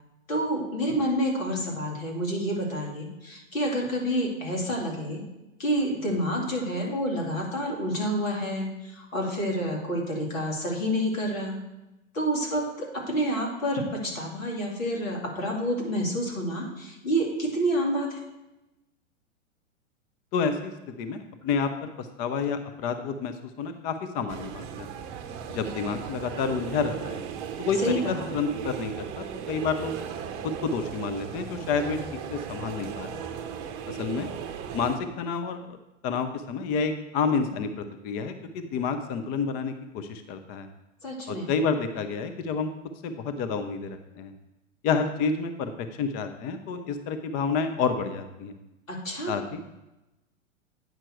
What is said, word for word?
तो मेरे मन में एक और सवाल है, मुझे ये बताइए कि अगर कभी ऐसा लगे कि दिमाग जो है वो लगातार उलझा हुआ है और फिर कोई तरीका असर ही नहीं कर रहा, तो उस वक़्त अपने आप पर पछतावा या फिर अपराध-बोध महसूस होना, ये कितनी आम बात है? तो ऐसी स्थिति में अपने आप पर पछतावा या अपराध बोध महसूस होना काफ़ी सामान्य बात है। जब दिमाग लगातार उलझा रहता है, तो कोई सही तरीका कहा। तुरंत असर नहीं करता, तो कई बार लोग खुद को दोषी मान लेते हैं, जो शायद वे ठीक से संभाल नहीं पा रहे हैं। असल में मानसिक तनाव और तनाव के समय यह एक आम इंसानी प्रतिक्रिया है, क्योंकि दिमाग संतुलन बनाने की कोशिश करता है। सच और में। कई बार देखा गया है कि जब हम खुद से बहुत ज़्यादा उम्मीदें रखते हैं या हर चीज़ में परफेक्शन चाहते हैं, तो इस तरह की भावनाएं और बढ़ जाती हैं। अच्छा। साथ ही